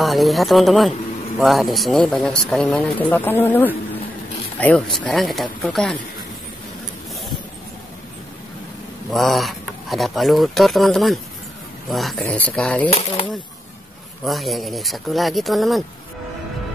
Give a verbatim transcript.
Ah, lihat teman-teman. Wah, di sini banyak sekali mainan tembakan teman-teman. Ayo, sekarang kita kumpulkan. Wah, ada palutor teman-teman. Wah, keren sekali teman-teman. Wah, yang ini satu lagi teman-teman.